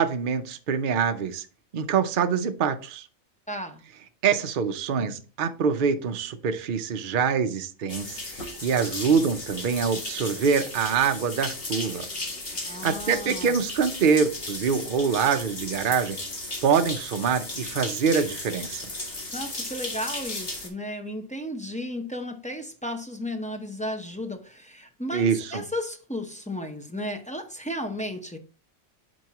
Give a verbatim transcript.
pavimentos permeáveis em calçadas e pátios. Tá. Essas soluções aproveitam superfícies já existentes e ajudam também a absorver a água da chuva. Até Ah, pequenos canteiros, viu, ou lajes de garagem podem somar e fazer a diferença. nossa, que legal isso, né? Eu entendi. Então, até espaços menores ajudam. Mas Isso. essas soluções, né? Elas realmente